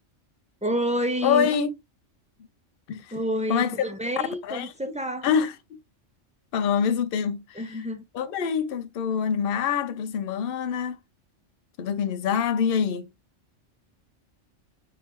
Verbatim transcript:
Oi, Oi, como oi, é que você tudo tá? bem? Como que você tá? Ah, falando ao mesmo tempo. Tô bem, tô, tô animada pra semana, tudo organizado, e aí?